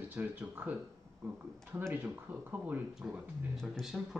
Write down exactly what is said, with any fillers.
저 저 커 터널이 좀 커 커 보일 것 같은데. 저렇게 심플